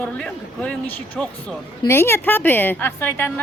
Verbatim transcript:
Zorluyorum ki köyün işi çok zor. Neye tabii? Aksaray'dan